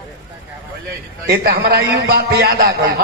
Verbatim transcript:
ये तो हमारा यू बात याद आ गई।